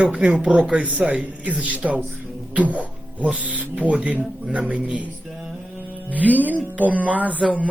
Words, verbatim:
Книгу пророка Ісаї і зачитав: Дух Господень на мені. Він помазав